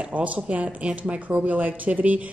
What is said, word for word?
Also antimicrobial activity.